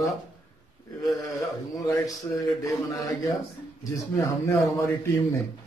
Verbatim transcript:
human rights day मनाया गया, जिसमें हमने और हमारी टीम ने